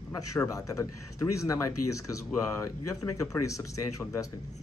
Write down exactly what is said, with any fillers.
I'm not sure about that, but the reason that might be is because uh, you have to make a pretty substantial investment